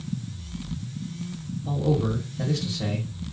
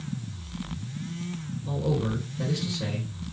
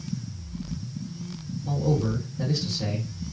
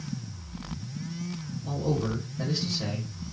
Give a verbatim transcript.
All over, that is to say.